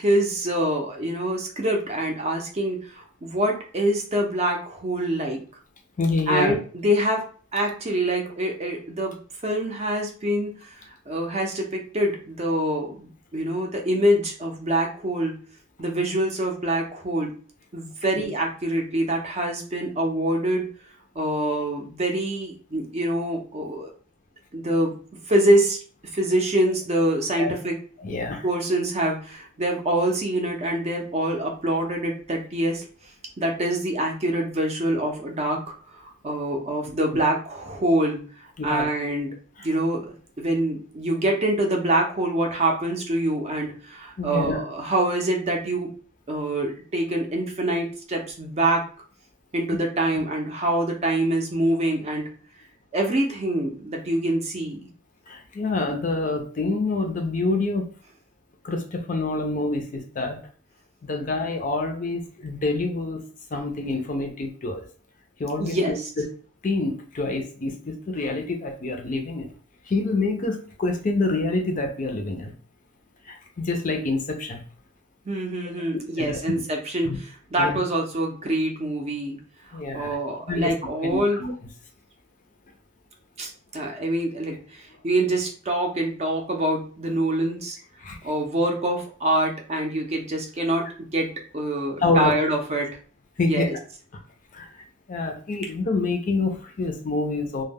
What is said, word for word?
his uh, you know script and asking what is the black hole like. Yeah. And they have actually like it, it, the film has been uh, has depicted the you know the image of black hole, the visuals of black hole very accurately. That has been awarded uh, very you know uh, the physicists physicians, the scientific Yeah. persons have, they've all seen it and they've all applauded it that yes, that is the accurate visual of a dark uh, of the black hole. Yeah. And you know when you get into the black hole, what happens to you, and Yeah. uh, how is it that you uh, take an infinite steps back into the time, and how the time is moving, and everything that you can see. Yeah, the thing or the beauty of Christopher Nolan movies is that the guy always delivers something informative to us. He always makes us Yes. think twice, is this the reality that we are living in? He will make us question the reality that we are living in. Just like Inception. Mm-hmm. Yes, Uh, Inception. That yeah, was also a great movie. yeah, Uh, even like Discovery all, Mechanisms. uh, I mean, like you can just talk and talk about the Nolans' uh, work of art, and you can just cannot get uh, Out of tired of it. yeah. Yes. Yeah, he, the making of his movies